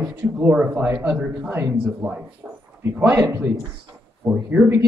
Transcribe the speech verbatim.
to glorify other kinds of life. Be quiet, please, for here begins